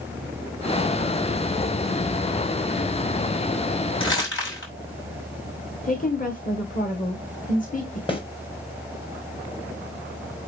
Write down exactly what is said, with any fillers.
Take in breath like a prodigal in speaking.